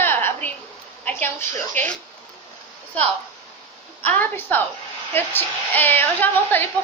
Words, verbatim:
Abrir aqui a mochila, ok? Pessoal. Ah, pessoal. Eu, te, é, eu já volto ali porque